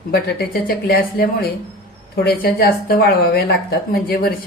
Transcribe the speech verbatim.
बटाट्याच्या चकल्या असल्यामुळे थोड्याशा जास्त वाळवाव्या लागतात, म्हणजे वर्ष